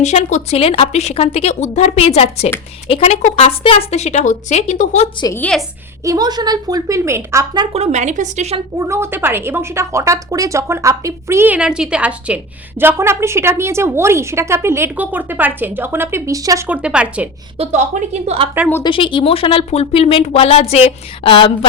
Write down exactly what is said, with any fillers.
Tension করছিলেন আপনি সেখান থেকে উদ্ধার পেয়ে যাচ্ছেন। এখানে খুব আস্তে আস্তে সেটা হচ্ছে, কিন্তু হচ্ছে। ইয়েস, ইমোশনাল ফুলফিলমেন্ট, আপনার কোনো ম্যানিফেস্টেশন পূর্ণ হতে পারে এবং সেটা হঠাৎ করে যখন আপনি ফ্রি এনার্জিতে আসছেন, যখন আপনি সেটা নিয়ে যে ওয়ারি সেটাকে আপনি লেট গো করতে পারছেন, যখন আপনি বিশ্বাস করতে পারছেন, তো তখনই কিন্তু আপনার মধ্যে সেই ইমোশনাল ফুলফিলমেন্টওয়ালা যে